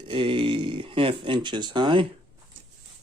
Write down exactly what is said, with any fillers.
a half inches high.